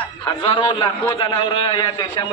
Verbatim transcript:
हजारो लाखो जनावर या देशामध्ये